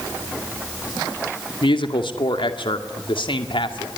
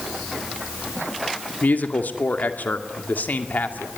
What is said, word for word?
musical score excerpt of the same passage.